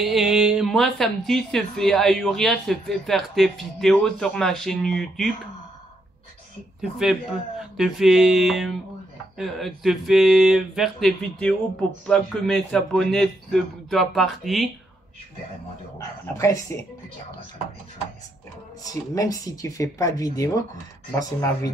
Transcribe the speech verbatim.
Et moi samedi je fais Ayuria, je fais faire des vidéos sur ma chaîne YouTube. Je fais, je fais, je fais faire des vidéos pour pas que mes abonnés soient partis. Après, c'est, si, même si tu fais pas de vidéo, moi c'est ma vidéo.